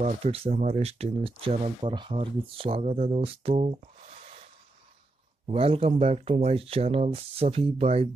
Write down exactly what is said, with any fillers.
बार फिर से हमारे एस टी न्यूज़ चैनल पर हार्दिक स्वागत है दोस्तों। Welcome back to my channel. सभी भाई